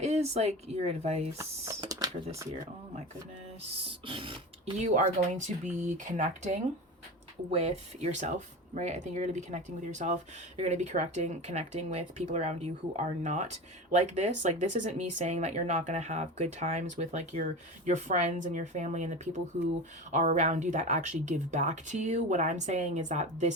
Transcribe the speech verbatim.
is like your advice for this year? Oh my goodness. You are going to be connecting with yourself, right? I think you're going to be connecting with yourself. You're going to be correcting, connecting with people around you who are not like this. Like, this isn't me saying that you're not going to have good times with like your, your friends and your family and the people who are around you that actually give back to you. What I'm saying is that this